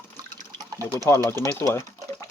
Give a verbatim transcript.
เดี๋ยวกูทอดเราจะไม่สวย